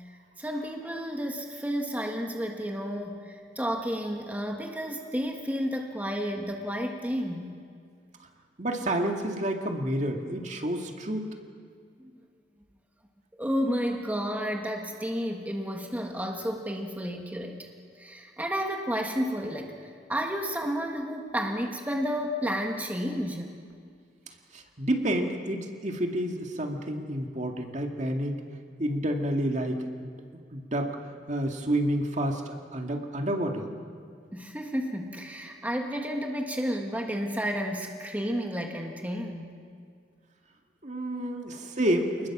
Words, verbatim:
Some people just fill silence with, you know, talking uh, because they feel the quiet, the quiet thing. But silence is like a mirror, it shows truth. Oh my god, that's deep, emotional, also painfully accurate. And I have a question for you like, are you someone who panics when the plan change? Depend it's if it is something important. I panic internally like duck uh, swimming fast under underwater. I pretend to be chill, but inside I'm screaming like anything. Mm, same.